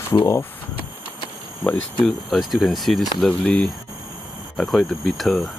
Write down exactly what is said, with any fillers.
flew off, but it's still I still can see this lovely, I call it the bitter